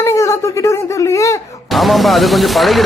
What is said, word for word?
நீங்க இதெல்லாம் தூக்கிட்டு வரீங்க தெரியலையே. ஆமாம்பா, அது கொஞ்சம் பழகி